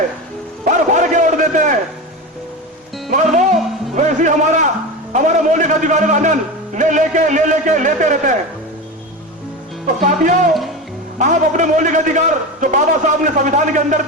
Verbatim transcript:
भर भर के वोट देते हैं, मगर वो वैसे हमारा हमारा मौलिक अधिकार का आनंद ले लेके ले लेके लेते रहते हैं। तो साथियों, आप अपने मौलिक अधिकार जो बाबा साहब ने संविधान के अंदर